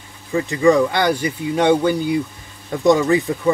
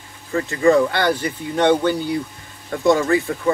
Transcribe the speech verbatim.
for it to grow, as if you know when you have got a wreath of